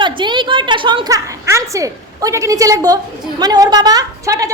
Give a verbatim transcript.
যেই কয়টা সংখ্যা আনছে ওইটাকে নিচে লিখবো, মানে ওর বাবা ছটা